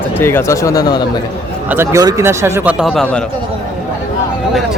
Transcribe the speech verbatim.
ঠিক আছে, অসংখ্য ধন্যবাদ আপনাকে। আচ্ছা, গরু কেনার শেষে কথা হবে আবারও।